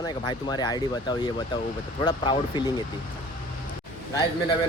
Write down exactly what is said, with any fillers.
नहीं भाई तुम्हारी आईडी बताओ, ये बताओ, वो बताओ, थोड़ा प्राउड फीलिंग थी। गाइस मैंने